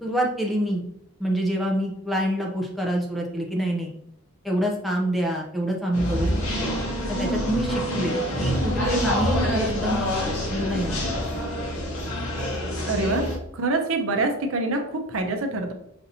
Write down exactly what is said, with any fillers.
सुरुवात केली मी. म्हणजे जेव्हा मी क्लायंटला पुश करायला सुरुवात केली, की नाही, नाही एवढंच काम द्या, एवढंच आम्ही करू शकतो. तर त्याच्यात मी शिकले, की कुठेतरी नाही करायला सुद्धा नाही. अरे वाह! खरंच हे बऱ्याच ठिकाणी ना खूप फायद्याचं ठरतं.